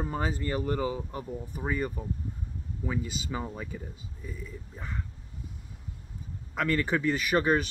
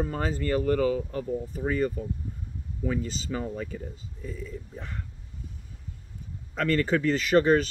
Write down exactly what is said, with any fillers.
Reminds me a little of all three of them when you smell it like it is. It, it, I mean, it could be the sugars.